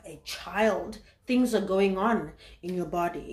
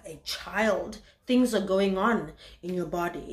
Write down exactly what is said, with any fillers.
a child, things are going on in your body.